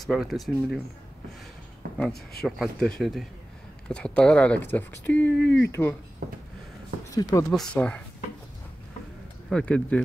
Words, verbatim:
سبعة وثلاثين مليون. هانت شوف قداش هادي كتحطها غير على كتافك ستيتو ستيتو بصح هكا دير.